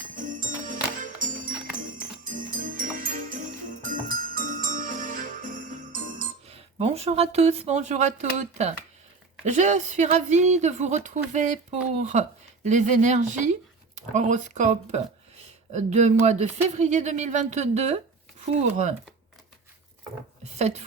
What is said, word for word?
Bonjour à tous, bonjour à toutes. Je suis ravie de vous retrouver pour les énergies horoscope de mois de février deux mille vingt-deux pour cette